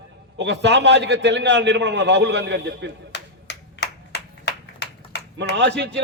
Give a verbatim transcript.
ఒక సామాజిక తెలంగాణ నిర్మాణం రాహుల్ గాంధీ గారు చెప్పింది. మనం ఆశించిన